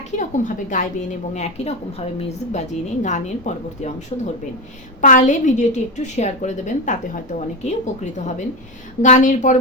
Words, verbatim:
একই রকমভাবে গাইবেন এবং একই রকমভাবে মিউজিক বাজিয়ে নিয়ে গানের পরবর্তী অংশ ধরবেন। পারলে ভিডিওটি একটু শেয়ার করে দেবেন, তাতে হয়তো অনেকেই উপকৃত হবেন। গানের পর